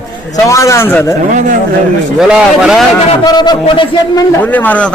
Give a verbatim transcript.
समाधान झालं. बोला बरोबर पोटेशियम म्हणलं.